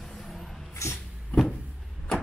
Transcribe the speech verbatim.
(no speech)